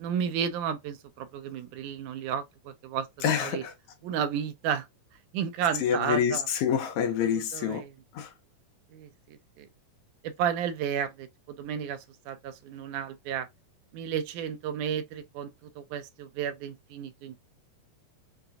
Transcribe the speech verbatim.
Non mi vedo, ma penso proprio che mi brillino gli occhi qualche volta stare una vita Sì, è incantata. verissimo, è verissimo. Assolutamente. Sì, sì, sì. E poi nel verde, tipo domenica so stata su in un'Alpe a millecento metri con tutto questo verde infinito in